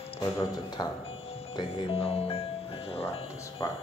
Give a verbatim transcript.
But at the top, they hating on me. I got locked the spot.